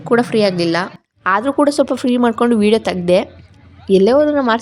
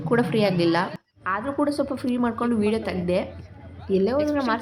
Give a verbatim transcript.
ಕೂಡ ಫ್ರೀ ಆಗಲಿಲ್ಲ. ಆದರೂ ಕೂಡ ಸ್ವಲ್ಪ ಫ್ರೀ ಮಾಡ್ಕೊಂಡು ವೀಡಿಯೋ ತೆಗೆದೆ. ಎಲ್ಲೇ ಹೋದ್ರೂ ಮಾರ್ಕ್ಸ್